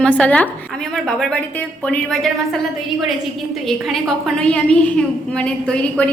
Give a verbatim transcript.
মশলা। আমি আমার বাবার বাড়িতে পনির বাটার মশলা তৈরি করেছি, কিন্তু এখানে কখনোই আমি মানে তৈরি করি